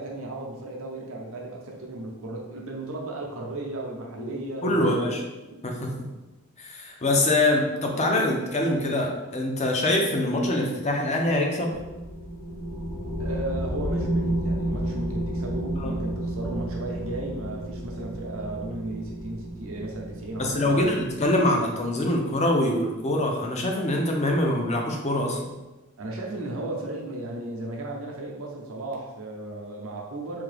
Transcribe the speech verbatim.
يعني يعوض بفرق ده ويرجع للاهلي باكثر تتويج بالكرات بالبطولات بقى القاريه والمحليه. كله يا باشا. بس آه، طب تعالى نتكلم كده، انت شايف ان ماتش الافتتاح الاهلي هيكسب؟ آه، هو مش بعيد يعني، الماتش ممكن تكسبه اه. ممكن تخسره، ماتش رايح جاي ما فيش مثلا فرقه ضامن ان دي ستين ستين مثلا تسعين او بس حاجه. لو جينا نتكلم على التنظيم الكروي والكوره، انا شايف ان انتر ميامي ما بيلعبوش كوره اصلا. انا شايف ان هو فريق يعني زي ما كان عندنا فريق باسم صلاح في مع كوبر،